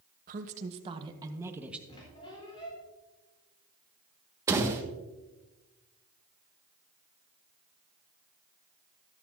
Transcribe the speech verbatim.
Constance thought it a negative.